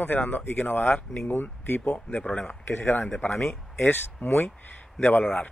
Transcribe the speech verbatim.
funcionando y que no va a dar ningún tipo de problema, que sinceramente para mí es muy de valorar.